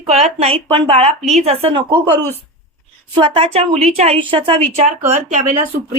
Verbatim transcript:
कळत नाहीत, पण बाळा प्लीज असं नको करूस. स्वतःच्या मुलीच्या आयुष्याचा विचार कर. त्यावेळेला सुप्रिया